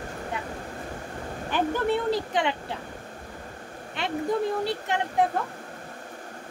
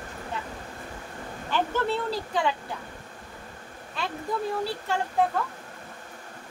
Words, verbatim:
দেখো একদম ইউনিক কালারটা, একদম ইউনিক কালার। দেখো